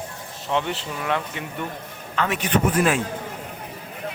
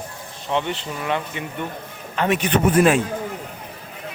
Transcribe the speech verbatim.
সবই শুনলাম কিন্তু আমি কিছু বুঝি নাই।